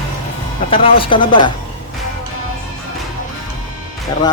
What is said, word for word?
Nakaraos ka na ba? Kara